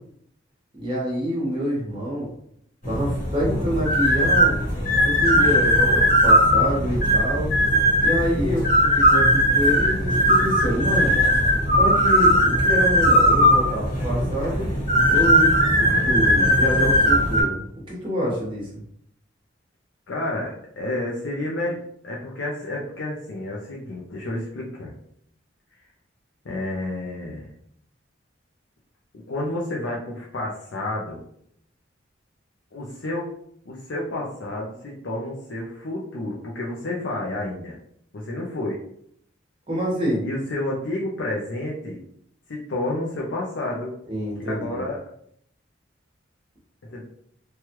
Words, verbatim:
E aí o meu irmão tava perguntando aqui, ah, eu queria voltar pro passado e tal. E aí eu fiquei conversando com ele e ele disse, mano, para que o que era melhor, eu voltar pro passado ou ir pro futuro, viajar pro futuro? O que tu acha disso? Cara, é, seria. me- É porque, é é porque assim, é o seguinte, deixa eu explicar. É, quando você vai para o passado, o seu, o seu passado se torna o seu futuro, porque você vai ainda, você não foi. Como E assim? o seu antigo presente se torna o seu passado, Sim, que entendi. agora.